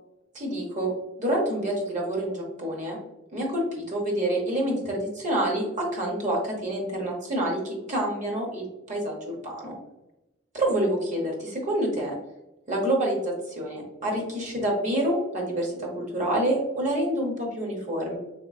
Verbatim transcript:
Ti dico, durante un viaggio di lavoro in Giappone mi ha colpito vedere elementi tradizionali accanto a catene internazionali che cambiano il paesaggio urbano. Però volevo chiederti, secondo te la globalizzazione arricchisce davvero la diversità culturale o la rende un po' più uniforme?